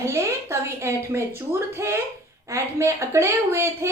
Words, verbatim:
पहले कवि ऐंठ में चूर थे, ऐंठ में अकड़े हुए थे,